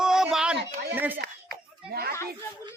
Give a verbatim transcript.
বান next